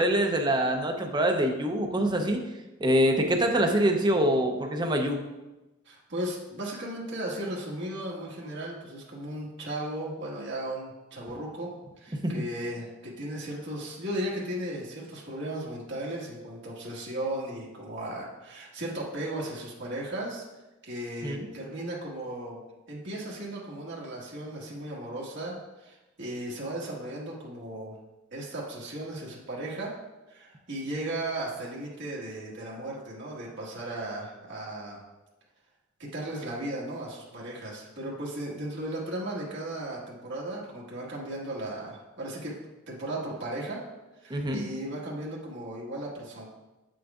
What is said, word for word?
trailers de la nueva temporada de You o cosas así. Eh, ¿De qué trata la serie en sí o por qué se llama You? Pues básicamente así resumido, muy general, pues es como un chavo, bueno ya un chavorruco, que, que tiene ciertos, yo diría que tiene ciertos problemas mentales en cuanto a obsesión y como a cierto apego hacia sus parejas, que Mm. termina como, empieza siendo como una relación así muy amorosa, y se va desarrollando como esta obsesión hacia su pareja y llega hasta el límite de, de la muerte, ¿no? De pasar a, a quitarles la vida, ¿no? A sus parejas. Pero pues de- dentro de la trama de cada temporada, como que va cambiando la, parece que temporada por pareja, Ujú. y va cambiando como igual la persona.